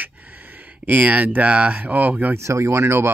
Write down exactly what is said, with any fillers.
And, uh, oh, so you want to know about